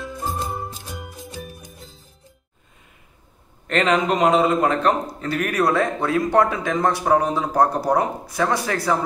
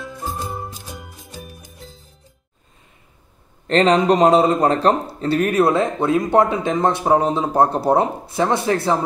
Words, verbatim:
என் அன்பு மாணவர்களுக்கு வணக்கம். இந்த வீடியோவில் ஒரு இம்பார்ட்டன்ட் டென் மார்க்ஸ் ப்ராப்ளம் வந்து நம்ம பார்க்க போகிறோம். Semester exam